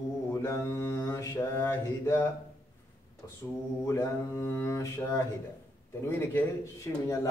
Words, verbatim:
رسولا شاهدا رسولا شاهدا تنوين كي شي من